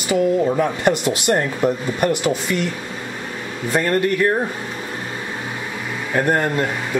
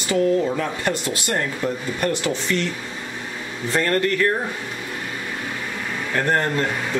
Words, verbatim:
pedestal, or not pedestal sink, but the pedestal feet vanity here. And then the